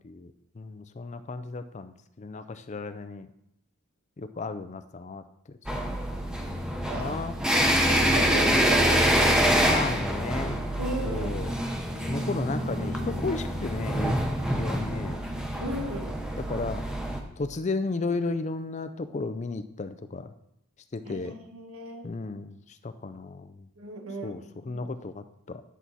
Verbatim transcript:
ていう、うん、そんな感じだったんですけど、なんか知られないによく会うようになったなって。かな。この頃なんかね、人恋しくてね、だから突然いろいろいろんなところを見に行ったりとかしてて、うん、したかな。そうそう、そんなことがあった。